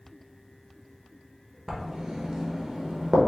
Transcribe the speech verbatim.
(no speech)